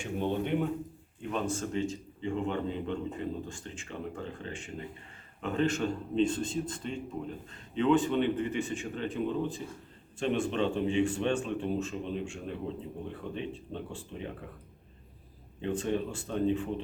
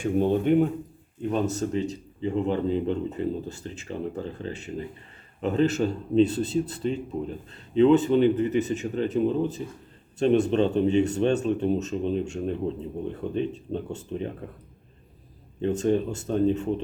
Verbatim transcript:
Молодими. Іван сидить, його в армію беруть, він над стрічками перехрещений. А Гриша, мій сусід, стоїть поряд. І ось вони в дві тисячі третьому році, це ми з братом їх звезли, тому що вони вже не годні були ходити на костуряках. І оце останнє фото.